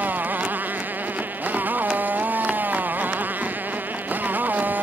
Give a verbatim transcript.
(no speech)